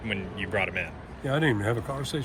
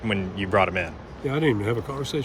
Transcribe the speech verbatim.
when you brought him in? Yeah, I didn't even have a conversation.